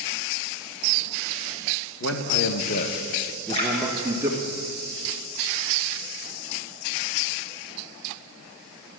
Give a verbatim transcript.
When I am dead, it will not be different.